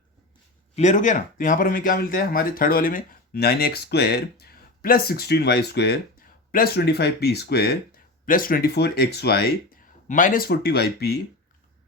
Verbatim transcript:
Clear हो गया ना। तो यहां पर हमें क्या मिलता है हमारे थर्ड वाले में, nine x square plus sixteen Y square plus twenty five P square plus twenty four x Y minus forty Y P